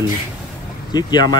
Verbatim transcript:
chiếc Yamaha